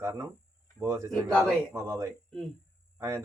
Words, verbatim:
కారణం భోగా మా బాబాయ్ ఆయన